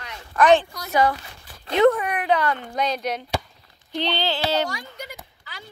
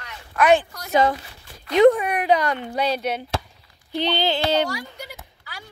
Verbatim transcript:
Alright, so you heard um Landon. He yeah, so I'm gonna